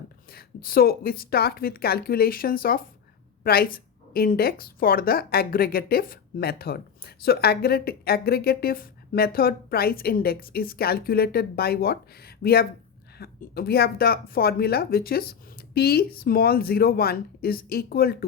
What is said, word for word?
So we start with calculations of price index for the aggregative method. So aggregate, aggregative method price index is calculated by what? We have we have the formula, which is P small zero one is equal to